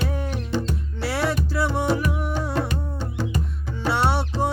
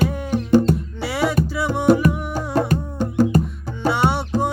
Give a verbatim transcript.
నేత్రములు